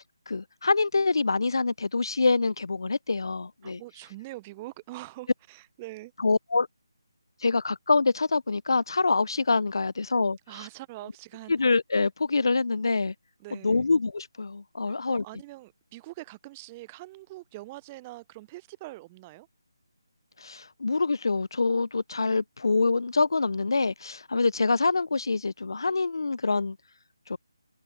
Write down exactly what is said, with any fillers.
그 한인들이 많이 사는 대도시에는 개봉을 했대요. 네. 어 좋네요 미국. 네. 네. 저 제가 가까운 데 찾아보니까 차로 아홉 시간 가야 돼서 아 차로 아홉 시간. 포기를 예 포기를 했는데 어 네. 너무 보고 싶어요 어 어 하얼빈. 아니면 미국에 가끔씩 한국 영화제나 그런 페스티벌 없나요? 모르겠어요. 저도 잘 본 적은 없는데 아무래도 제가 사는 곳이 이제 좀 한인 그런 좀